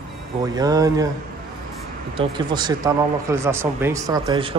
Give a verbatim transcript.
Goiânia. Então aqui você está numa localização bem estratégica